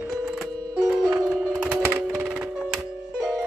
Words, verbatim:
(no speech)